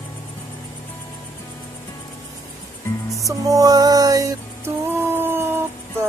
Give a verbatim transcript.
Semua itu